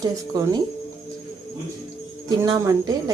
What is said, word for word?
చేసుకొని తిన్నామంటే